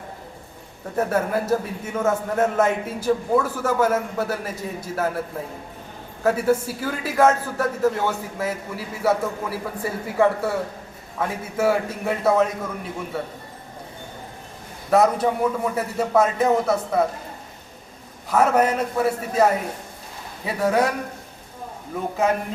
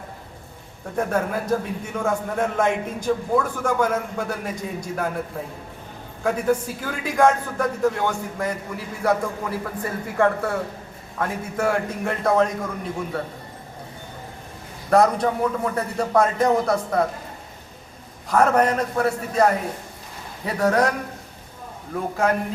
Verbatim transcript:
तर त्या धरणांच्या भिंतींवर असणाऱ्या लाईटिंगचे बोर्ड सुद्धा बदलण्याची यांची दानत नाही का. तिथं सिक्युरिटी गार्ड सुद्धा तिथं व्यवस्थित नाहीत. कोणी बी जातं, कोणी पण सेल्फी काढतं आणि तिथं टिंगल टवाळी करून निघून जातं. दारूच्या मोठमोठ्या तिथं पार्ट्या होत असतात. फार भयानक परिस्थिती आहे. हे धरण लोकांनी